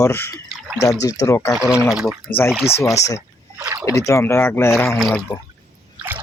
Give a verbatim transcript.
और जार्जिर तो रक्षा करन लागबो, যাই কিছু আছে এটি তো আমরা আগলায় রাখুন লাগবো।